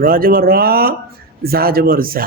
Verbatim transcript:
র জবর র, জা জবর জা।